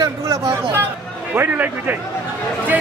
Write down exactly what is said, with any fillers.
Why do you like Vijay?